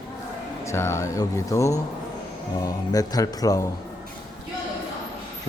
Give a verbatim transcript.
자, 여기도 어, 메탈 플라워.